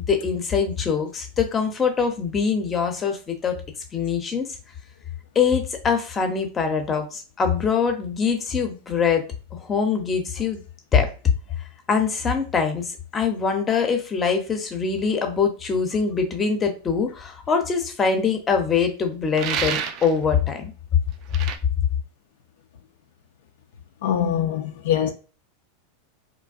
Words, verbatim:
The inside jokes, the comfort of being yourself without explanations. It's a funny paradox. Abroad gives you breadth, home gives you depth. And sometimes I wonder if life is really about choosing between the two or just finding a way to blend them over time. Oh, yes.